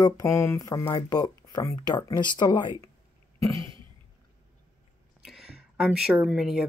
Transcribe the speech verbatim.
A poem from my book, From Darkness to Light. I'm sure many of